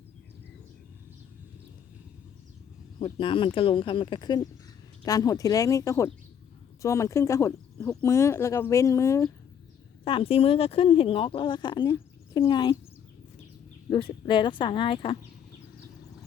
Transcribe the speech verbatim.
หดน้ำมันก็ลงค่ะมันก็ขึ้นการหดทีแรกนี่ก็หดช่วงมันขึ้นก็หดทุกมื้อแล้วก็เว้นมื้อสามสี่มื้อก็ขึ้นเห็นงอกแล้วล่ะค่ะอันเนี้ยขึ้นง่ายดูแลรักษาง่ายค่ะ